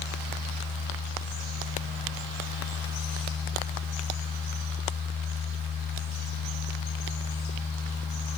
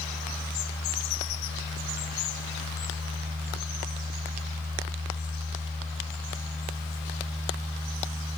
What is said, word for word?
(no speech)